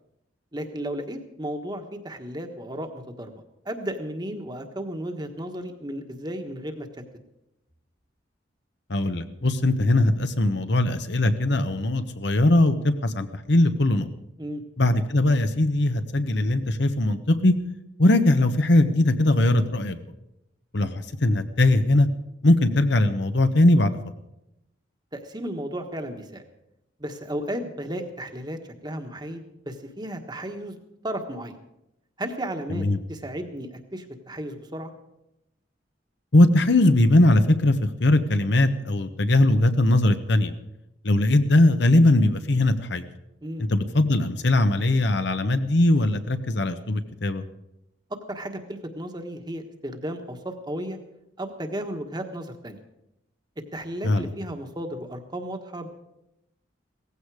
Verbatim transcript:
لكن لو لقيت موضوع فيه تحليلات وآراء متضاربة، أبدأ منين وأكون وجهة نظري من إزاي من غير ما أتشتت؟ هاقول لك، بُص أنت هنا هتقسّم الموضوع لأسئلة كده أو نُقط صغيّرة وتبحث عن تحليل لكل نقطة. إمم، بعد كده بقى يا سيدي هتسجّل اللي أنت شايفه منطقي، وراجع لو في حاجة جديدة كده غيّرت رأيك برضه. ولو حسيت إنك تايه هنا، ممكن ترجع للموضوع تاني بعد فترة. تقسيم الموضوع فعلًا بيساعد، بس أوقات بالاقي تحليلات شكلها محايد بس فيها تحيُّز لطرف معين، هل في علامات تمام. تساعدني أكتشف التحيُّز بسرعة؟ هو التحيُّز بيبان على فكرة في اختيار الكلمات أو تجاهل وجهات النظر التانية. لو لقيت ده غالبًا بيبقى في هنا تحيُّز. إمم. أنت بتفضّل أمثلة عملية على العلامات دي والّا تركّز على أسلوب الكتابة؟ أكتر حاجة بتلفت نظري هي استخدام أوصاف قوية أو تجاهل وجهات نظر تانية. التحليلات اللي فعلًا. فيها مصادر وأرقام واضحة